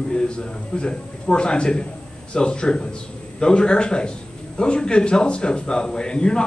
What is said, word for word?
is, uh, who's that? Explorer Scientific sells triplets. Those are airspace. Those are good telescopes, by the way, and you're not